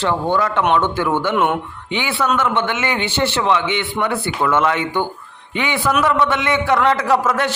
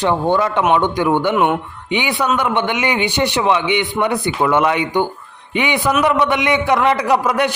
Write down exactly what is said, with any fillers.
ಹೋರಾಟ ಮಾಡುತ್ತಿರುವುದನ್ನು ಈ ಸಂದರ್ಭದಲ್ಲಿ ವಿಶೇಷವಾಗಿ ಸ್ಮರಿಸಿಕೊಳ್ಳಲಾಯಿತು. ಈ ಸಂದರ್ಭದಲ್ಲಿ ಕರ್ನಾಟಕ ಪ್ರದೇಶ